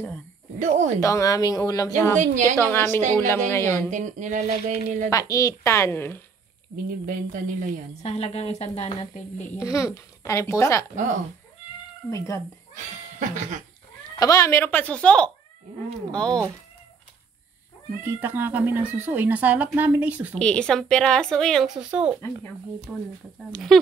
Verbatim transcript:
Doon. Ito ang aming ulam. Yung ganyan, ito ang aming ulam ngayon. Tin nilalagay nila. Paitan. Binibenta nila yan. Sa halagang isang daan na tibli yan. Ano po sa... Oo. Oh my God. Aba, meron pa suso. Mm. Oo. Nakita nga kami ng suso. Eh, nasalap namin ay suso. Iisang piraso eh, ang suso. Ay, ang hipon.